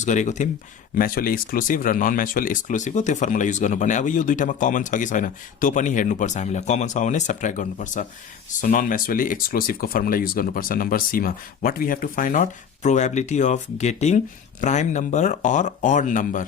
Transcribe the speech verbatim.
गरेको थियौं mutual exclusive र नन म्युचुअल एक्सक्लुसिभको त्यो फर्मुला युज गर्नुपर्ने। अब यो दुईटामा कमन छ कि छैन त्यो पनि हेर्नुपर्छ हामीले। कमन छ भने सबट्र्याक्ट गर्नुपर्छ। So non mutually एक्सक्लुसिभको formula use गर्नुपर्छ। नम्बर सी मा what we have to find out probability of getting prime number और ऑड नम्बर।